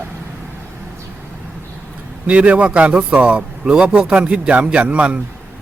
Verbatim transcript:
นี่เรียกว่าการทดสอบหรือว่าพวกท่านคิดหยามหยันมัน